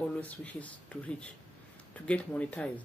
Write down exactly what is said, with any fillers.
always wishes to reach to get monetized.